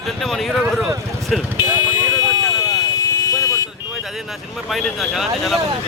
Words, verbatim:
అంటే మన హీరో గారు మన హీరో గారు చాలా ఇబ్బంది పడుతుంది సినిమా అయితే. అదే నా సినిమా పాయింట్ చాలా చాలా బాగుంది.